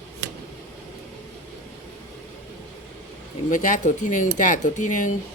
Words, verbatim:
เห็นไหมจ้าตัวที่หนึ่งจ้าตัวที่หนึ่ง